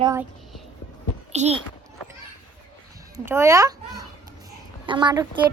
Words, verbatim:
જોયો અમારું કેટ